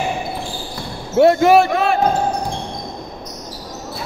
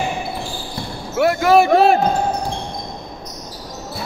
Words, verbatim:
Good, good, good.